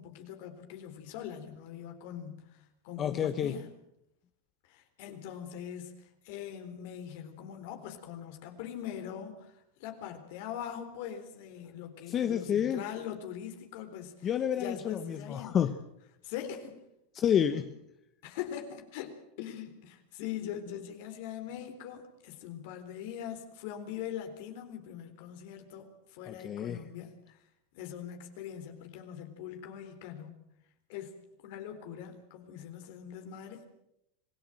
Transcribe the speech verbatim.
un poquito de cosas porque yo fui sola, yo no iba con, con Ok, ok. compañía. Entonces eh, me dijeron como no, pues conozca primero la parte de abajo, pues eh, lo que, Sí, sí, lo sí. central, lo turístico, pues Yo le hubiera ya dicho lo después sí se mismo. entra. ¿Sí? Sí. Sí, yo, yo llegué a Ciudad de México, estuve un par de días, fui a un Vive Latino, mi primer concierto fuera Ok. de Colombia. Es una experiencia porque además el público mexicano es una locura, como dicen ustedes, un desmadre.